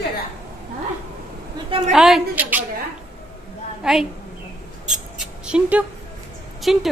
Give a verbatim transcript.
Ay, Ay, Chintu, Chintu.